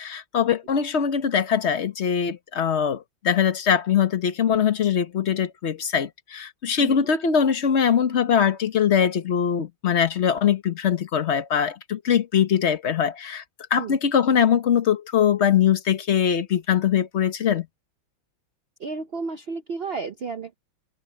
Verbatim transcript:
তবে অনেক সময় কিন্তু দেখা যায় যে আ দেখা যাচ্ছে যে আপনি হয়তো দেখে মনে হচ্ছে যে রেপুটেটেড ওয়েবসাইট। তো সেগুলোতেও কিন্তু অনেক সময় এমনভাবে আর্টিকেল দেয় যেগুলো মানে আসলে অনেক বিভ্রান্তিকর হয় বা একটু ক্লিক বেইটি টাইপের হয়। তো হুম। আপনি কি কখনো এমন কোনো তথ্য বা নিউজ দেখে বিভ্রান্ত হয়ে পড়েছিলেন? এরকম আসলে কি হয় যে আমি